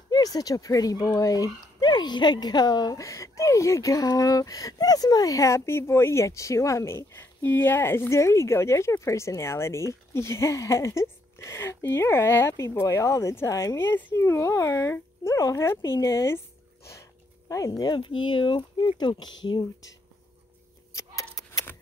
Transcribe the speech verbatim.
You're such a pretty boy. There you go. There you go. That's my happy boy. Yeah, chew on me. Yes, there you go. There's your personality. Yes. You're a happy boy all the time. Yes, you are. Little happiness. I love you. You're so cute.